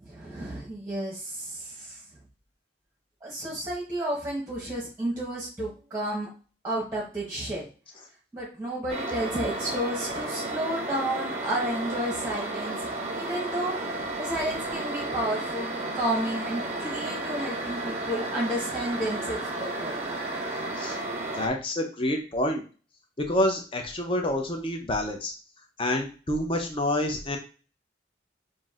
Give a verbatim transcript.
Yes. Society often pushes into us to come out of the shell, but nobody tells extros to slow down or enjoy silence, even though the silence can be powerful, calming, and key to helping people understand themselves better. That's a great point because extrovert also need balance and too much noise and